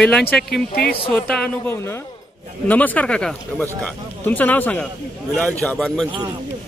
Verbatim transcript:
बैलांच्या किमती स्वतः अनुभवणं। नमस्कार काका। नमस्कार। तुमचं नाव सांगा। बिलाल शाबान मंसूरी।